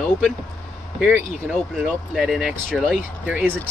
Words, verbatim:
Open. Here you can open it up, let in extra light. There is a